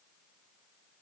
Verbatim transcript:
(no speech)